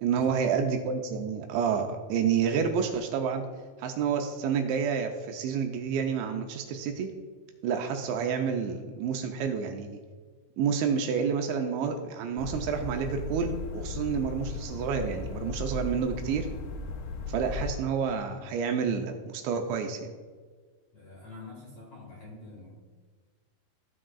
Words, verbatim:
ان هو هيأدي كويس يعني. اه يعني غير بوشكاش طبعا، حاسس ان هو السنه الجايه في السيزون الجديد يعني مع مانشستر سيتي، لا حاسه هيعمل موسم حلو يعني. موسم مش هيقل مثلا مو... عن موسم صلاح مع ليفربول، وخصوصا ان مرموش لسه صغير يعني، مرموش اصغر منه بكتير. فلا حاسس ان هو هيعمل مستوى كويس يعني. انا عن نفسي الصراحه بحب